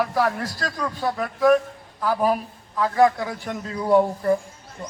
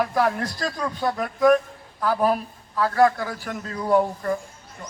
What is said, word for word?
निश्चित रूप से भेटतै। आब हम आग्रह करै छियनि विभू बाबू के